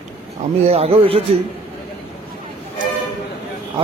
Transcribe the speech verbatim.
আমি আগেও এসেছি।